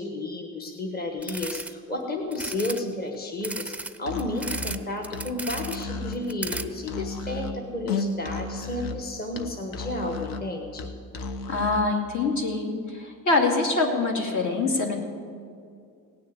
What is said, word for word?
de livros, livrarias ou até museus interativos aumenta o contato com vários tipos de livros e desperta a curiosidade sem a pressão da sala de aula, entende? Ah, entendi. E olha, existe alguma diferença no